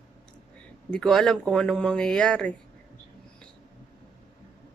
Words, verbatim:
Hindi ko alam kung anong mangyayari.